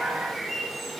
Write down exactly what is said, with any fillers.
(no speech)